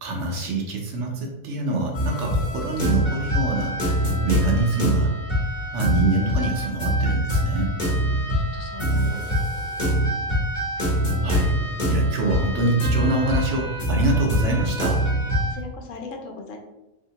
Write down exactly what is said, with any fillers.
悲しい結末っていうのは、なんか心に残るようなメカニズムが、まあ、人間とかには備わってるんですね。ほんとそうなんです。はい。いや、今日は本当に貴重なお話をありがとうございました。こちらこそありがとうございます。